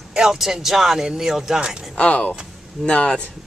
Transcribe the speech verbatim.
Elton John and Neil Diamond. Oh, not